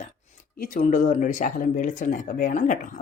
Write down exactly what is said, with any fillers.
ഈ ചുണ്ട് തോരനൊരു ശകലം വെളിച്ചെണ്ണയൊക്കെ വേണം കേട്ടോ.